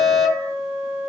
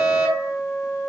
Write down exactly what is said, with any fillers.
(no speech)